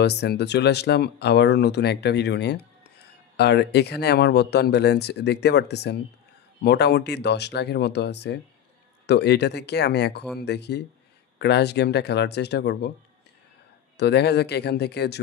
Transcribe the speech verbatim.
আছেন তো চলে আসলাম আবারও নতুন একটা ভিডিও নিয়ে। আর এখানে আমার বর্তমান ব্যালেন্স দেখতে পারতেছেন মোটামুটি দশ লাখের মতো আছে। তো এইটা থেকে আমি এখন দেখি ক্র্যাশ গেমটা খেলার চেষ্টা করব। তো দেখা যাক এখান থেকে